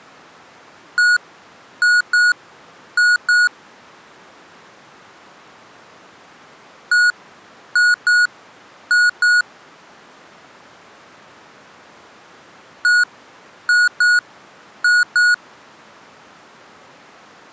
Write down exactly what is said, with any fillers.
(no speech)